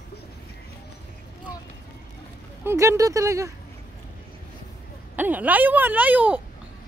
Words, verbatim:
Ang ganda talaga. Ano yan? Layo ah, layo!